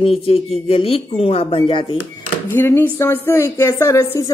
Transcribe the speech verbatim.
नीचे की गली कुआं बन जाती। घिरनी सोचते एक ऐसा रस्सी से